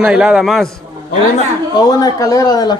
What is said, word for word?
Una hilada más. O una, o una escalera de la